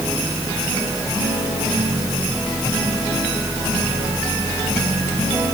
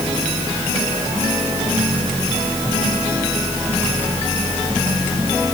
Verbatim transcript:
(no speech)